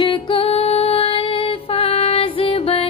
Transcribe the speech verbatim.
को अल्फाज बन